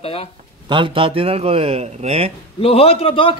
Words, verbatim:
Está, está, ¿tiene algo de re? Los otros dos